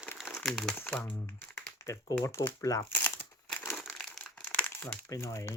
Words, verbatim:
ที่อยู่ฟังแต่โกดปุ๊บหลับหลับไปหน่อย